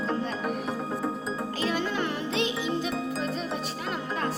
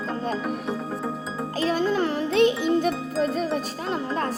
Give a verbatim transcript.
இது வந்து நம்ம வந்து இந்த இது வச்சு தான் நம்ம வந்து